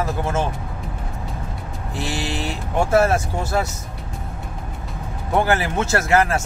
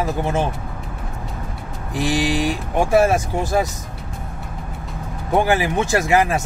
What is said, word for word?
¿Cómo no? Y otra de las cosas, pónganle muchas ganas.